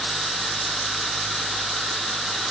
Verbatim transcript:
(no speech)